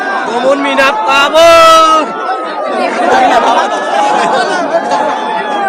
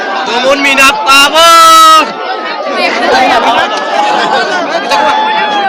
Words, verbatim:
Mumun minat tabung.